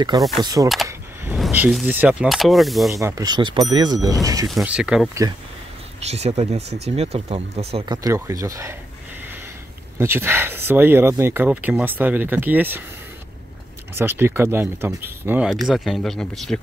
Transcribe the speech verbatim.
Коробка сорок шестьдесят на сорок должна. Пришлось подрезать даже чуть-чуть, потому что все коробки шестьдесят один сантиметр, там до сорока трёх идет. Значит, свои родные коробки мы оставили как есть, со штрих-кодами. Там, ну, обязательно они должны быть штрих